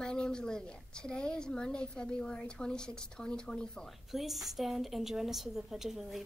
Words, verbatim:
My name's Olivia. Today is Monday, February twenty-sixth, twenty twenty-four. Please stand and join us for the Pledge of Allegiance.